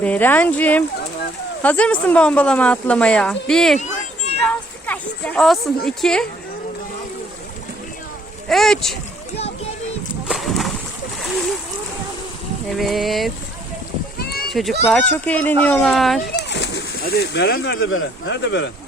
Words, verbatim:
Berencim. Tamam. Hazır mısın bombalama atlamaya? Bir. Olsun. İki. Üç. Evet. Çocuklar çok eğleniyorlar. Hadi Beren nerede Beren? Nerede Beren?